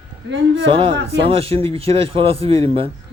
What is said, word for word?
Sana sana şimdi bir kireç parası vereyim ben.